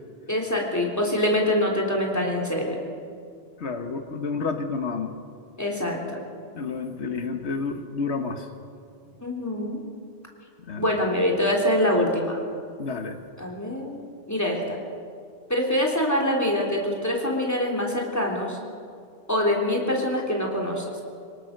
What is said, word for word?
Exacto, y posiblemente no te tomes tan en serio. Claro, de un ratito nada más. Exacto. Lo inteligente du- dura más. Ujú. Dale, Bueno, mira, y te voy a hacer la última. dale. A ver, mira esta. ¿Prefieres salvar la vida de tus tres familiares más cercanos o de mil personas que no conoces?